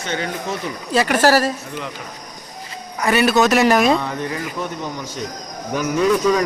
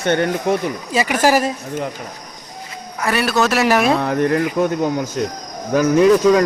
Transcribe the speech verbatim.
రెండు కోతులు ఎక్కడ సార్? అది రెండు కోతులు అండి అవి. అది రెండు కోతి బొమ్మలు సార్. దాని నీడ చూడండి.